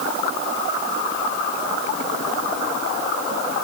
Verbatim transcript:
(no speech)